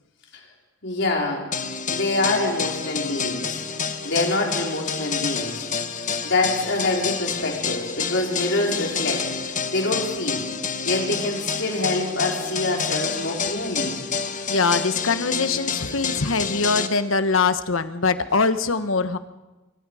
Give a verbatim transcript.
Yeah, they are emotional beings. They're not emotional beings. That's a healthy perspective because mirrors reflect. They don't feel, yet they can still help us see ourselves more clearly. Yeah, this conversation feels heavier than the last one, but also more